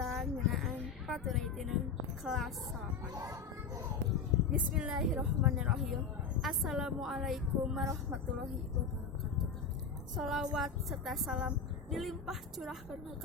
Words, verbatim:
Penggunaan paturaitin kelas delapan. Bismillahirrahmanirrahim. Assalamualaikum warahmatullahi wabarakatuh. Salawat serta salam dilimpah curahkan